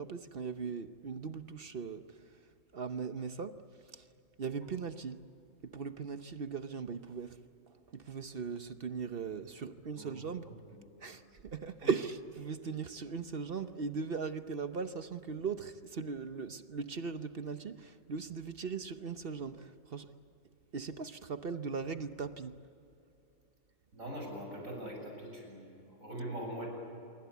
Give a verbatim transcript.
rappelle, c'est quand il y avait une double touche à Messa, il y avait penalty. Et pour le penalty, le gardien, bah, il pouvait, il pouvait se, se tenir euh, sur une seule jambe. Il pouvait se tenir sur une seule jambe et il devait arrêter la balle, sachant que l'autre, c'est le, le, le tireur de penalty, lui aussi devait tirer sur une seule jambe. Franchement, et je sais pas si tu te rappelles de la règle tapis. Non, non, je me rappelle pas de la règle tapis. Tu remémore-moi.